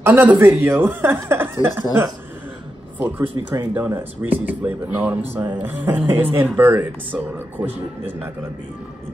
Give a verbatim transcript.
Another video. Taste test. For Krispy Kreme donuts, Reese's flavor, know what I'm saying? It's inverted, so of course you, it's not gonna be